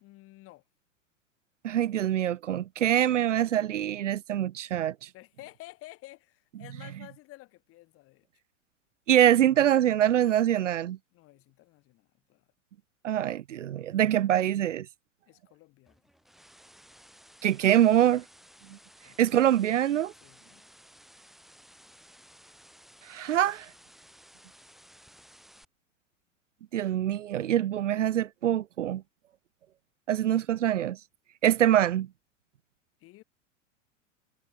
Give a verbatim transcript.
No. Ay, Dios mío, ¿con qué me va a salir este muchacho? Es más fácil de lo que piensa, de hecho. ¿Y es internacional o es nacional? No, es internacional, claro. Ay, Dios mío, ¿de qué país es? Es colombiano. ¿Qué qué, amor? ¿Es colombiano? Sí. ¡Ja! Dios mío, y el boom es hace poco, hace unos cuatro años. Este man, Y